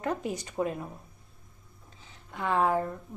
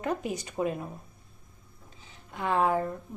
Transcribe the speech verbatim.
Paste করে নেব। আর